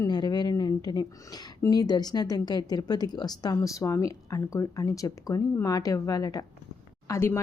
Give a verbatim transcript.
నెరవేరిన వెంటనే నీ దర్శనార్థంకై తిరుపతికి వస్తాము స్వామి అనుకు అని చెప్పుకొని మాట ఇవ్వాలట. అది